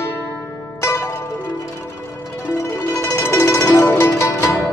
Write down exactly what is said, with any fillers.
(no speech)